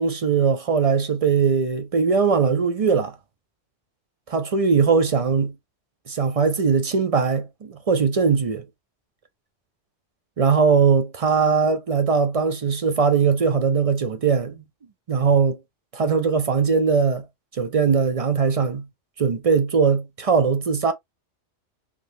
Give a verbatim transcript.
是后来是被被冤枉了，入狱了。他出狱以后想想怀自己的清白，获取证据，然后他来到当时事发的一个最好的那个酒店，然后他从这个房间的酒店的阳台上准备做跳楼自杀。